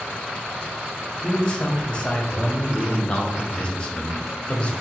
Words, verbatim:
Maybe some inside telling me even non-convinced me comes